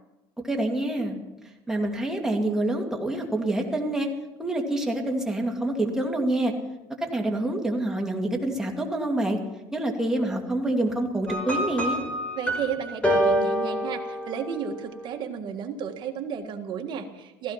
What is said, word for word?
OK bạn nha. Mà mình thấy á bạn, nhiều người lớn tuổi họ cũng dễ tin nè, cũng như là chia sẻ cái tin xạo mà không có kiểm chứng đâu nha. Có cách nào để mà hướng dẫn họ nhận diện cái tin xạo tốt hơn hông bạn? Nhất là khi mà họ không quen dùng công cụ trực tuyến nè. Vậy thì bạn hãy trò chuyện nhẹ nhàng ha, và lấy ví dụ thực tế để mà người lớn tuổi thấy vấn đề gần gũi nè. Vậy